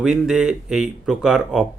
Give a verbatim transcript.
গোবিন্দে এই প্রকার